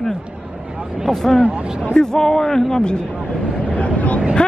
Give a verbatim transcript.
Of uh, in ieder geval, uh, laat me zitten.